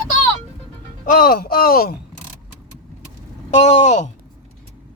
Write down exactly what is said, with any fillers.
to! Oh, oh! Oh!